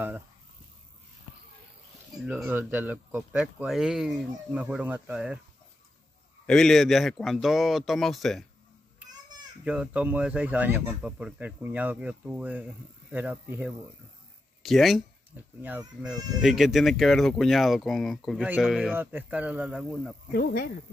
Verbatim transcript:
Los del Copeco ahí me fueron a traer. Evili, ¿desde hace cuánto toma usted? Yo tomo de seis años, compa, porque el cuñado que yo tuve era pijebolo. ¿Quién? El cuñado primero. Que ¿Y qué tiene que ver su cuñado con, con que usted... Ahí no me iba a pescar a la laguna. ¿Qué mujer?